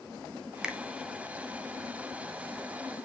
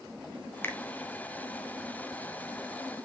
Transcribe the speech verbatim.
(no speech)